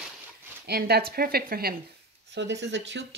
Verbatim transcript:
And that's perfect for him. So this is a cute gift.